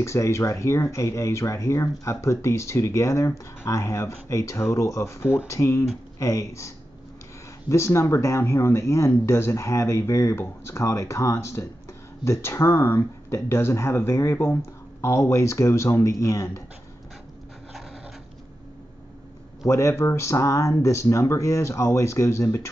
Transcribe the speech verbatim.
six A's right here, eight A's right here. I put these two together. I have a total of fourteen A's. This number down here on the end doesn't have a variable. It's called a constant. The term that doesn't have a variable always goes on the end. Whatever sign this number is always goes in between.